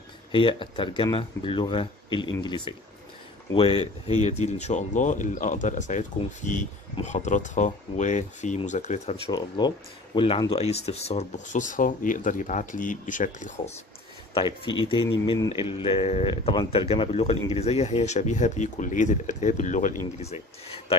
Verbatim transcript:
هي الترجمة باللغة الإنجليزية، وهي دي إن شاء الله اللي أقدر أساعدكم في محاضراتها وفي مذاكرتها إن شاء الله. واللي عنده أي استفسار بخصوصها يقدر يبعت لي بشكل خاص. طيب في إيه تاني من طبعا الترجمة باللغة الإنجليزية هي شبيهة بكلية الآداب باللغة الإنجليزية. طيب